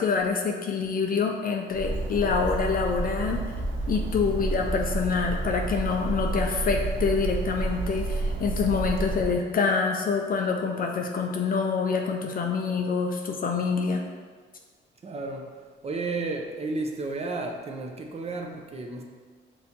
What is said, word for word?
llevar ese equilibrio entre la hora laboral y tu vida personal para que no, no te afecte directamente en tus momentos de descanso, cuando compartes con tu novia, con tus amigos, tu familia. Claro. Oye, Eilis, te voy a tener que colgar porque